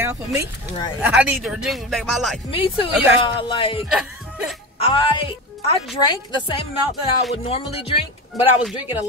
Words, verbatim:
Now for me, right? I need to rejuvenate my life. Me too, okay. Y'all. Like, I I drank the same amount that I would normally drink, but I was drinking a lot.